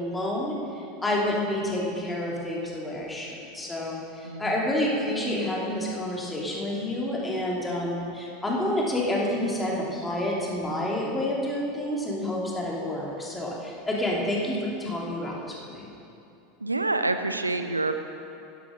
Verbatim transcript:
alone, I wouldn't be taking care of things the way I should. So I really appreciate having this conversation with you, and um, I'm going to take everything you said and apply it to my way of doing things in hopes that it works. So again, thank you for talking about this with me.